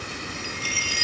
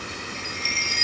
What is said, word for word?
(no speech)